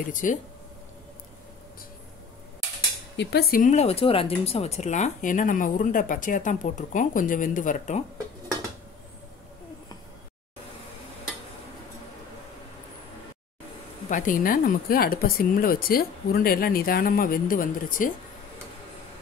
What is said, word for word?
இப்போ சிம்மில் வச்சு ஒரு அஞ்சு நிமிஷம் வச்சிடலாம். ஏன்னா நம்ம உருண்டை பச்சையாக தான் போட்டிருக்கோம், கொஞ்சம் வெந்து வரட்டும். பார்த்தீங்கன்னா நமக்கு அடுப்பை சிம்மில் வச்சு உருண்டை எல்லாம் நிதானமாக வெந்து வந்துருச்சு.